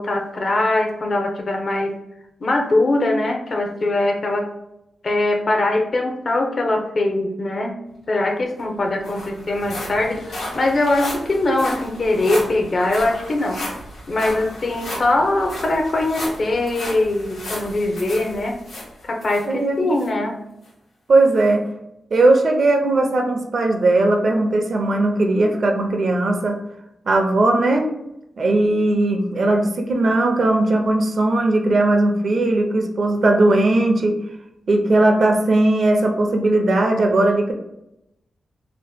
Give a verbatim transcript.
atrás, quando ela estiver mais madura, né? Que ela tiver, que ela é, parar e pensar o que ela fez, né? Será que isso não pode acontecer mais tarde? Mas eu acho que não, assim, querer pegar, eu acho que não. Mas assim, só pra conhecer, conviver, né? Capaz que sim, né? Pois é. Eu cheguei a conversar com os pais dela, perguntei se a mãe não queria ficar com a criança, a avó, né? E ela disse que não, que ela não tinha condições de criar mais um filho, que o esposo está doente e que ela está sem essa possibilidade agora de